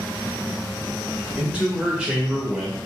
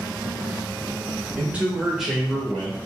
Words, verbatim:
Into her chamber went